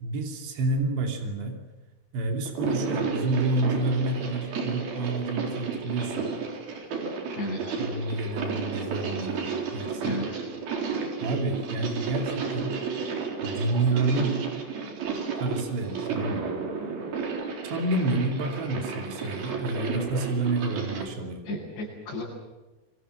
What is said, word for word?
Biz senenin başında e, biz konuşuyorduk. Bizim bu oyuncuları ne kadar övüp bağladığımızı hatırlıyorsun. Evet. E, lige dönemimizden vesaire. Evet. Abi yani gerçekten dünyanın parası verdik, tamam mı? Tam bilmiyorum, bir bakar mısın mesela? E, Rafa Silva ne kadar maaş alıyor? E, e, kılı,